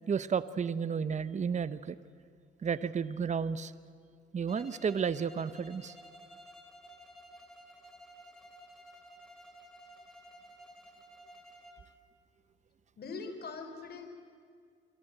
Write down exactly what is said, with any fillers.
you stop feeling you know inad- inadequate. Gratitude grounds you and stabilize your confidence. Building confidence